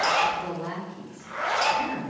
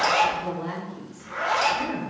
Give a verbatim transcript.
The lackeys.